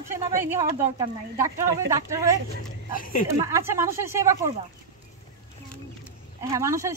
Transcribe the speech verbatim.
সেনাবাহিনী হওয়ার দরকার নাই, ডাক্তার হবে, ডাক্তার হয়ে আচ্ছা মানুষের সেবা করবা। হ্যাঁ মানুষের